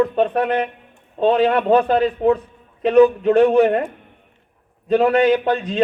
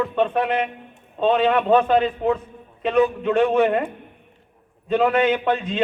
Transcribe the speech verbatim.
Person है और यहाँ बहुत सारे स्पोर्ट्स के लोग जुड़े हुए हैं जिन्होंने ये पल जिया।